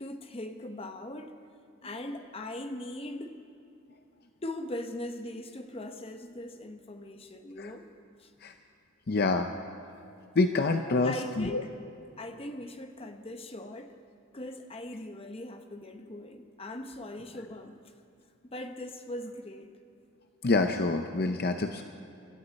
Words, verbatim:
to think about, and I need two business days to process this information, you know. Yeah, we can't I trust. think I think we should cut this short because I really have to get going. I'm sorry, Shubham, but this was great. Yeah, sure, we'll catch up soon.